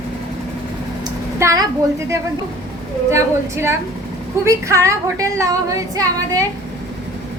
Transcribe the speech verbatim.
তারা বলতে দেবে যা বলছিলাম, খুবই খারাপ হোটেল দেওয়া হয়েছে আমাদের।